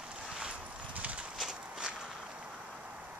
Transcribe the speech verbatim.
(no speech)